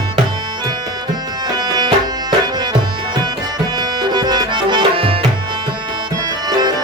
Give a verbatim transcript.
(no speech)